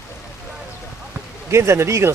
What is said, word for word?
現在のリーグの